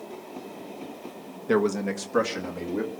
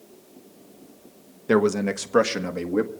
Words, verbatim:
There was an expression of a whip